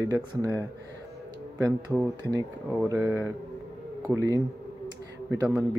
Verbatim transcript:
reduction है पैंथोथेनिक और Colin, vitamin B